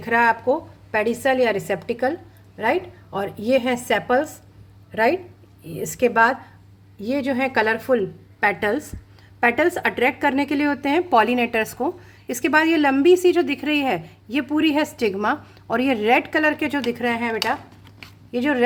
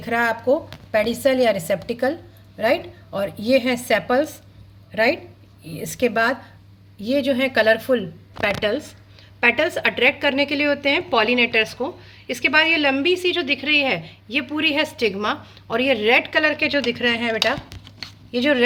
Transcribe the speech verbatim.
दिख रहा है आपको पेडिसल या रिसेप्टिकल, राइट, और ये हैं सेपल्स, राइट। इसके बाद ये जो है कलरफुल पेटल्स, पेटल्स अट्रैक्ट करने के लिए होते हैं पॉलिनेटर्स को। इसके बाद ये लंबी सी जो दिख रही है ये पूरी है स्टिग्मा, और ये रेड कलर के जो दिख रहे हैं बेटा, ये जो